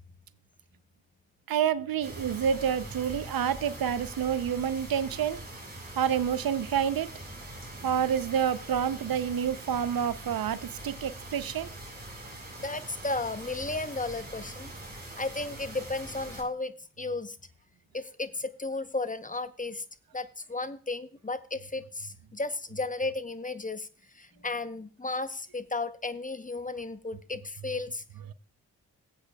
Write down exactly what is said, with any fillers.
I agree. Is it uh, truly art if there is no human intention or emotion behind it? Or is the prompt the new form of uh, artistic expression? That's the million dollar question. I think it depends on how it's used. If it's a tool for an artist, that's one thing, but if it's just generating images and mass without any human input, it feels